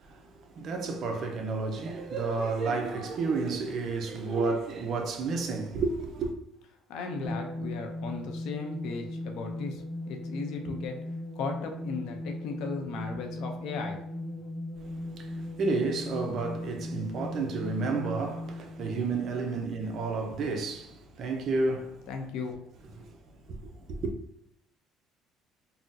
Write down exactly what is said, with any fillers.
That's a perfect analogy. The life experience is what what's missing. I am glad we are on the same page about this. It's easy to get caught up in the technical marvels of A I. It is, uh, but it's important to remember the human element in all of this. Thank you. Thank you.